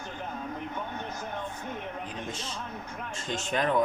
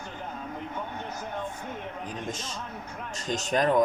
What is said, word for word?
Yeni bir keşfer var.